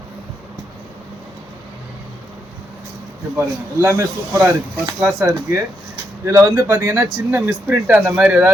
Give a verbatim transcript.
இது பாருங்க எல்லாமே சூப்பராக இருக்குது, ஃபர்ஸ்ட் கிளாஸாக இருக்குது. இதில் வந்து பார்த்தீங்கன்னா சின்ன மிஸ்பிரிண்ட் அந்த மாதிரி ஏதாவது